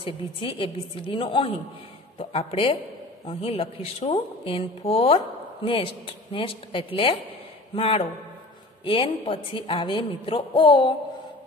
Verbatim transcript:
છે બીજી એબીસીડીનો અહીં, તો આપણે અહીં લખીશું એન ફોર નેસ્ટ. નેસ્ટ એટલે માળો. એન પછી આવે મિત્રો ઓ,